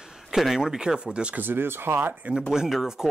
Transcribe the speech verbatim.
Okay, now you want to be careful with this because it is hot in the blender, of course.